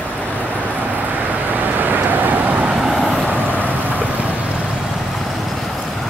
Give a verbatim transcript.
(no speech)